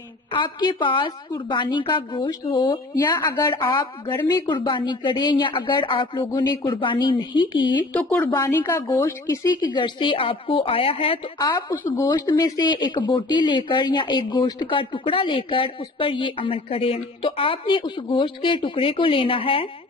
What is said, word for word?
आपके पास कुर्बानी का गोश्त हो या अगर आप घर में कुर्बानी करें या अगर आप लोगों ने कुर्बानी नहीं की तो कुर्बानी का गोश्त किसी के घर से आपको आया है तो आप उस गोश्त में से एक बोटी लेकर या एक गोश्त का टुकड़ा लेकर उस पर ये अमल करें। तो आपने उस गोश्त के टुकड़े को लेना है,